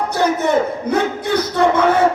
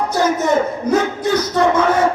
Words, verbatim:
চাইতে নিকৃষ্ট মানের